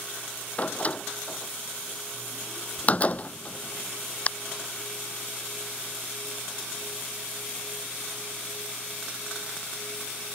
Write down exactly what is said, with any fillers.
(no speech)